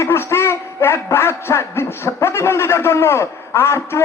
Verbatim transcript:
গোষ্ঠী এক ভাগ প্রতিবন্ধীদের জন্য আর